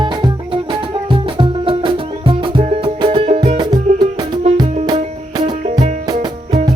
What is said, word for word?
(no speech)